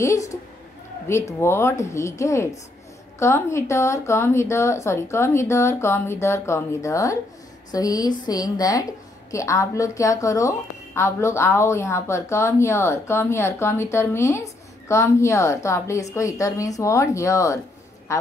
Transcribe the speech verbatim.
pleased with what he gets. Come hither, come hither, sorry, come hither, come hither, come hither. So he is saying that कि आप लोग क्या करो, आप लोग आओ यहाँ पर. Come here, come here, come hither means come here. तो आप लोग इसको hither means what? Here.